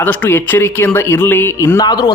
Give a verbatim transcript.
ಆದಷ್ಟು ಎಚ್ಚರಿಕೆಯಿಂದ ಇರಲಿ. ಇನ್ನಾದರೂ